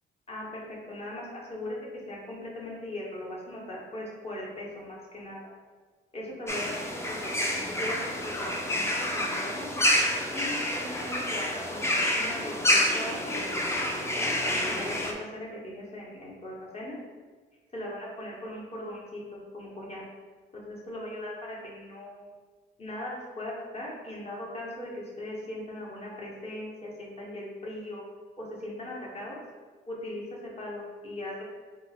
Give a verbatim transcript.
Ah, perfecto. Nada más asegúrate que sea completamente hierro, lo vas a notar, pues, por el peso, más que nada. Eso te va a ayudar mucho porque si quieres explicar mucho mejor y es muy suave, o sea, es una galleta, eh, como la galleta casera que tienes en en tu almacén, se la van a poner con un cordoncito como collar. Entonces, esto le va a ayudar para que no nada las pueda tocar y en dado caso de que ustedes sientan alguna presencia, sientan ya el frío o se sientan atacados, utilízaselo y hazlo